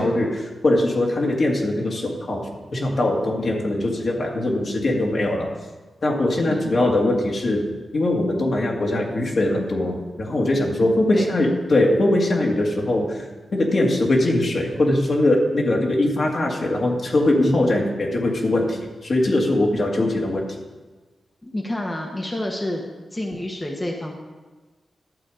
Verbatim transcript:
虑，或者是说它那个电池的那个损耗，不想到了冬天可能就直接百分之五十电就没有了。但我现在主要的问题是，因为我们东南亚国家雨水很多，然后我就想说，会不会下雨？对，会不会下雨的时候，那个电池会进水，或者是说那个那个那个一发大水，然后车会泡在里面，就会出问题。所以这个是我比较纠结的问题。你看啊，你说的是进雨水这一方